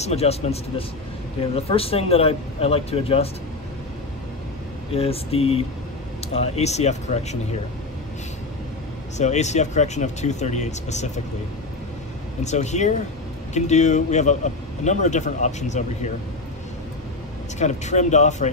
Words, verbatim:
Some adjustments to this. You know, the first thing that I, I like to adjust is the uh, A C F correction here. So A C F correction of two thirty-eight specifically. And so here you can do, we have a, a, a number of different options over here. It's kind of trimmed off right